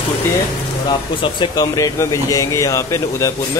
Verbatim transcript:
कुर्ती है और आपको सबसे कम रेट में मिल जाएंगे यहाँ पे उदयपुर में।